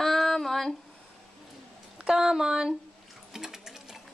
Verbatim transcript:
Come on. Come on.